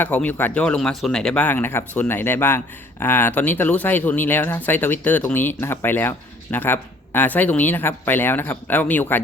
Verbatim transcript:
เขามีโอกาสย่อลงมาโซนไหนได้บ้างนะครับโซนไหนได้บ้างอ่าตอนนี้ทะลุไส้โซนนี้แล้วนะไส้ทวิตเตอร์ตรงนี้นะครับไปแล้วนะครับอ่าไส้ตรงนี้นะครับไปแล้วนะครับแล้วมีโอกาส